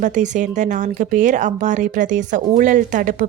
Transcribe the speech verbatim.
குடும்பத்தை சேர்ந்த நான்கு பேர் அம்பாறை பிரதேச ஊழல் தடுப்பு